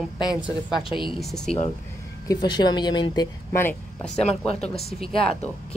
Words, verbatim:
non penso che faccia gli stessi gol che faceva mediamente Mané. Passiamo al quarto classificato, che